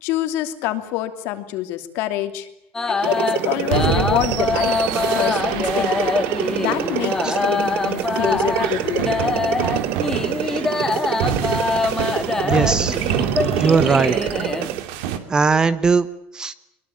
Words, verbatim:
chooses comfort, some chooses courage. And life will always reward the right person instead. That makes story closer to the real life. Yes, you are right. And uh,